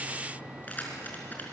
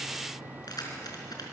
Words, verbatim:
(no speech)